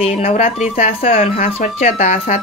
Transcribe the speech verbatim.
नवरात्रीचा सण हा स्वच्छता,